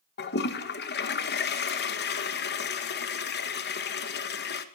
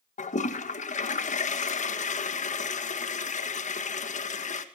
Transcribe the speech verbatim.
(no speech)